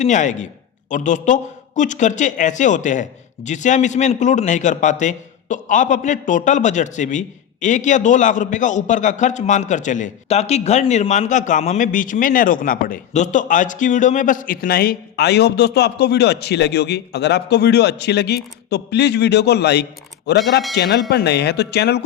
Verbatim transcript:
कितनी आएगी। और दोस्तों कुछ खर्चे ऐसे होते हैं जिसे हम इसमें इंक्लूड नहीं कर पाते, तो आप अपने टोटल बजट से भी एक या दो लाख रुपए का ऊपर का खर्च मानकर चले, ताकि घर निर्माण का काम हमें बीच में न रोकना पड़े। दोस्तों आज की वीडियो में बस इतना ही। आई होप दोस्तों आपको वीडियो अच्छी लगी होगी। अगर आपको वीडियो अच्छी लगी तो प्लीज वीडियो को लाइक, और अगर आप चैनल पर नए हैं तो चैनल को